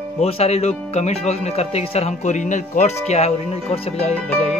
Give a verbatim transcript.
बहुत सारे लोग कमेंट्स बॉक्स में करते हैं कि सर हमको ओरिजिनल कॉर्ड्स क्या है, ओरिजिनल कॉर्ड्स से बजाइए